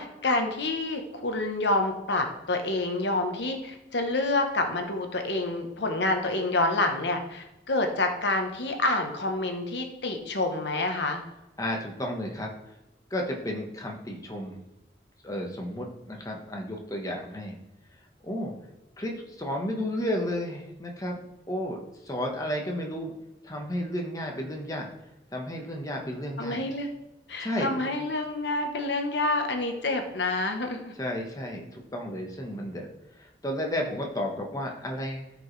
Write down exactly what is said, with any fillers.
การที่คุณยอมปรับตัวเองยอมที่จะเลือกกลับมาดูตัวเองผลงานตัวเองย้อนหลังเนี่ยเกิดจากการที่อ่านคอมเมนต์ที่ติชมไหมอะคะอาถูกต้องเลยครับก็จะเป็นคำติชมเอ่อสมมุตินะครับอายกตัวอย่างให้โอ้คลิปสอนไม่รู้เรื่องเลยนะครับโอ้สอนอะไรก็ไม่รู้ทำให้เรื่องง่ายเป็นเรื่องยากทำให้เรื่องยากเป็นเรื่องทำง่ายให้เรื่องใช่ทำให้เรื่องง่ายเป็นเรื่องยากอันนี้เจ็บนะ ใช่ใช่ถูกต้องเลยซึ่งมันจะตอนแรกๆผมก็ตอบกลับว่าอะไร